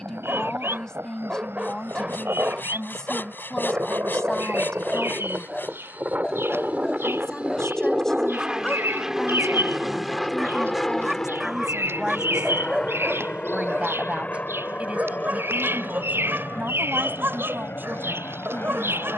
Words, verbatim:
do all these things you long to do and with someone close by your side to help you. Alexander's church is on fire. Guns are drinking the shoulders, council rises. Bring that about. It is the weakly and doctrine, not the wisely controlled children, who